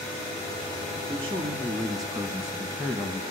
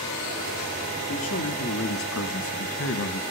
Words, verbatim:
It should really use presence to the period